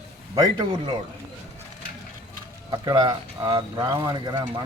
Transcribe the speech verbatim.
బయట ఊర్లో అక్కడ ఆ గ్రామానికి